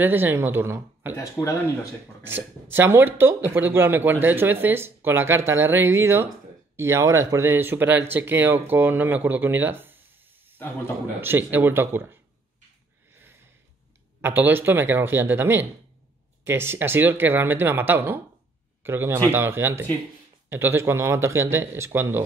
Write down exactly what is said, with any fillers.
veces en el mismo turno. ¿Te has curado? Ni lo sé. Porque... Se, se ha muerto después de curarme cuarenta y ocho veces. Con la carta le he revivido. Y ahora, después de superar el chequeo con no me acuerdo qué unidad. ¿Has vuelto a curar? Sí, he vuelto a curar. A todo esto me ha quedado el gigante también. Que ha sido el que realmente me ha matado, ¿no? Creo que me ha sí, matado el gigante. Sí. Entonces, cuando me ha matado el gigante es cuando...